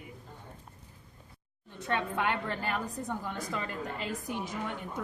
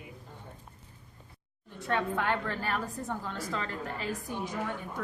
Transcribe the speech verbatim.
Trap fiber analysis. I'm going to start at the A C joint in three.